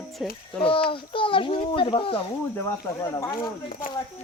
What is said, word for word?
চলো চলো বাচ্চা বাচ্চা